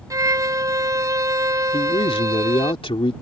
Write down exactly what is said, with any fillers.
He originally had to read